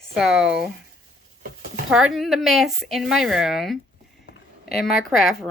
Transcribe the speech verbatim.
So, pardon the mess in my room, in my craft room.